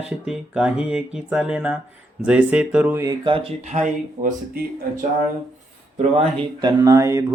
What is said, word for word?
शिती काही एकी चालेना, जैसे तरु एकाची ठाई वसती अचाळ प्रवाही तन्नाये